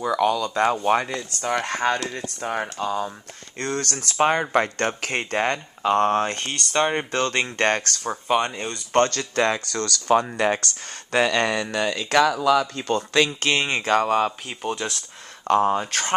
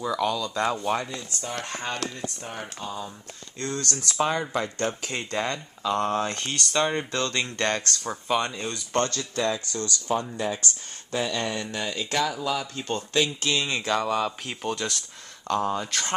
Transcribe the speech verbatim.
were all about. Why did it start? How did it start? Um, it was inspired by DubKDad. Uh, he started building decks for fun. It was budget decks. It was fun decks. That and uh, it got a lot of people thinking. It got a lot of people just uh, trying.